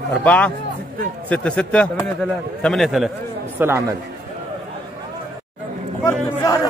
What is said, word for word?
أربعة ستة ستة ثمانية ثلاثة ثمانية ثلاثة. الصلاة على النبي.